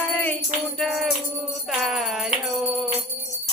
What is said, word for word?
વૈકુંઠ ઉતાર્યો